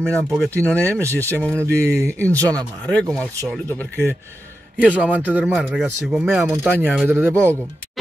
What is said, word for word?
Un pochettino Nemesi e siamo venuti in zona mare come al solito, perché io sono amante del mare, ragazzi. Con me a montagna vedrete poco.